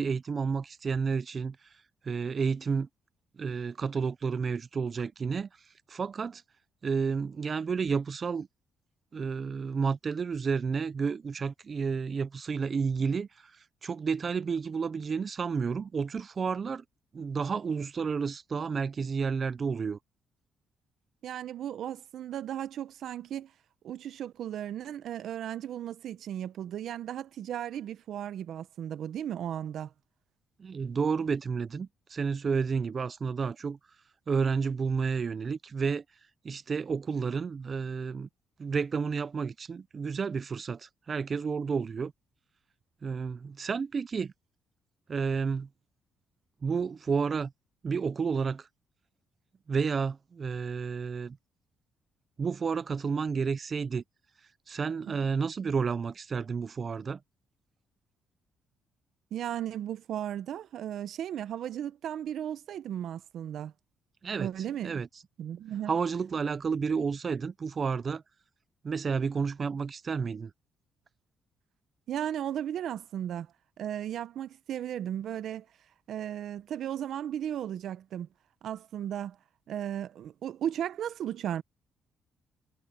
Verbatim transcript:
Eğitim almak isteyenler için e, eğitim e, katalogları mevcut olacak yine. Fakat e, yani böyle yapısal e, maddeler üzerine gö- uçak e, yapısıyla ilgili çok detaylı bilgi bulabileceğini sanmıyorum. O tür fuarlar daha uluslararası, daha merkezi yerlerde oluyor. Yani bu aslında daha çok sanki uçuş okullarının e, öğrenci bulması için yapıldığı, yani daha ticari bir fuar gibi aslında bu, değil mi o anda? E, Doğru betimledin. Senin söylediğin gibi aslında daha çok öğrenci bulmaya yönelik ve işte okulların e, reklamını yapmak için güzel bir fırsat. Herkes orada oluyor. E, Sen peki e, bu fuara bir okul olarak veya e, bu fuara katılman gerekseydi sen e, nasıl bir rol almak isterdin bu fuarda? Yani bu fuarda e, şey mi, havacılıktan biri olsaydım mı aslında? Evet, Öyle mi? evet. Havacılıkla alakalı biri olsaydın bu fuarda mesela bir konuşma yapmak ister miydin? Yani olabilir aslında. Ee, yapmak isteyebilirdim. Böyle e, tabii o zaman biliyor olacaktım aslında. Ee, u- uçak nasıl uçar?